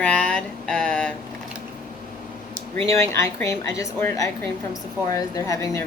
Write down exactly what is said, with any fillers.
Rad uh, renewing eye cream. I just ordered eye cream from Sephora. They're having their